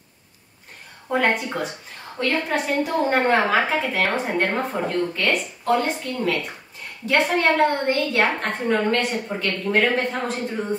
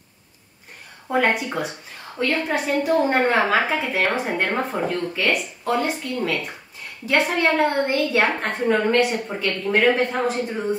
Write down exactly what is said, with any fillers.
Hola chicos, hoy os presento una nueva marca que tenemos en Derma for You, que es All Skin Med. Ya os había hablado de ella hace unos meses porque primero empezamos a introducir